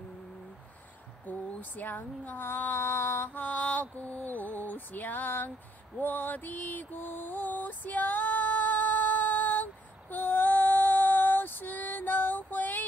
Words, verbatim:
故乡啊，故乡，我的故乡，何时能回